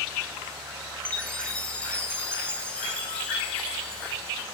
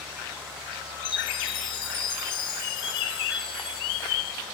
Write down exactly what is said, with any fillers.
(no speech)